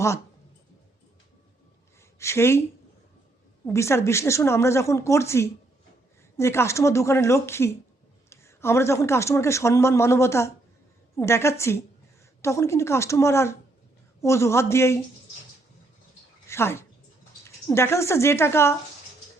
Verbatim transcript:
হত সেই বিচার বিশ্লেষণ আমরা যখন করছি যে কাস্টমার দোকানের লক্ষ্মী, আমরা যখন কাস্টমারকে সম্মান মানবতা দেখাচ্ছি, তখন কিন্তু কাস্টমার আর অজুহাত দিয়েই সায়। দেখা যাচ্ছে যে টাকা